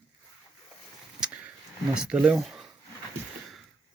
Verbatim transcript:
Настелив.